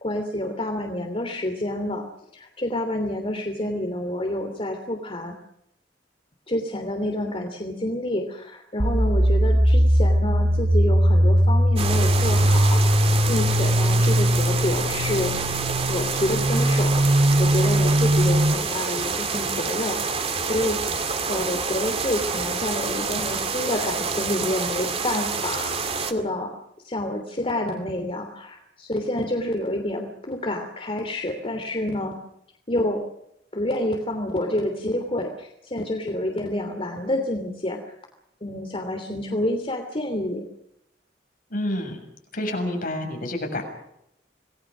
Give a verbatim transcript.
关系有大半年的时间了。这大半年的时间里呢，我有在复盘之前的那段感情经历，然后呢，我觉得之前呢自己有很多方面没有做好，并且呢这个结果是我提的分手，我觉得我自己有很大的一部分责任，所以呃，我觉得自己可能在一段新的感情里面没办法做到像我期待的那样，所以现在就是有一点不敢开始，但是呢又不愿意放过这个机会，现在就是有一点两难的境界，嗯，想来寻求一下建议。嗯，非常明白你的这个感